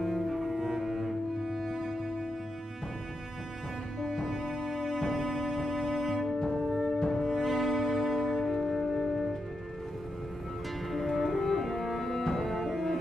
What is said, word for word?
(no speech)